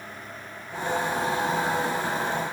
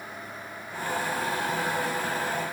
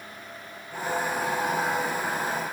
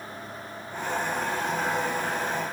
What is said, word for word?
(no speech)